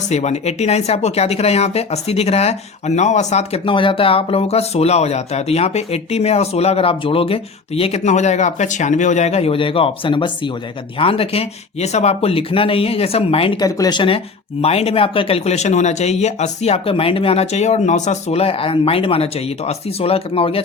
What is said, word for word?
Seven, eighty nine से आपको क्या दिख रहा है यहाँ पे अस्सी दिख रहा है, और नौ और सात कितना हो जाता है आप लोगों का सोलह हो जाता है। तो यहाँ पे अस्सी में और सोलह अगर आप जोड़ोगे तो ये कितना हो जाएगा आपका छियानवे हो जाएगा, ये हो जाएगा ऑप्शन नंबर सी हो जाएगा। ध्यान रखें ये सब आपको लिखना नहीं है, ये सब माइंड कैलकुलेशन है, माइंड में आपका कैलकुलेशन होना चाहिए। ये अस्सी आपके माइंड में आना चाहिए और नौ सात सोलह माइंड में आना चाहिए। तो अस्सी सोलह कितना हो गया